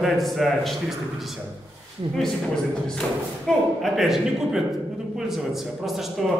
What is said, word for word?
Дать за четыреста пятьдесят. Ну, если кто заинтересован. Ну, опять же, не купят, буду пользоваться. Просто что